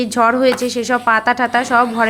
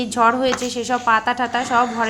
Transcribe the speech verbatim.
ঝড় হয়েছে সেসব পাতা টাতা সব ঘরে